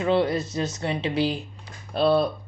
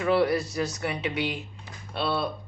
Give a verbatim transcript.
row is just going to be uh,